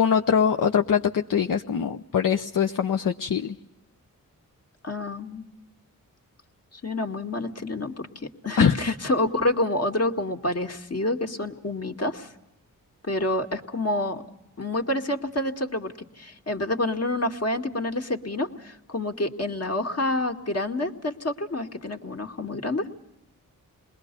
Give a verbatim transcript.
un otro, otro plato que tú digas como por esto es famoso Chile. Ah, soy una muy mala chilena porque se me ocurre como otro como parecido que son humitas, pero es como muy parecido al pastel de choclo porque en vez de ponerlo en una fuente y ponerle ese pino, como que en la hoja grande del choclo, ¿no es que tiene como una hoja muy grande?